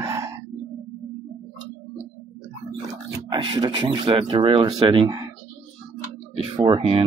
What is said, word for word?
I should have changed that derailleur setting beforehand.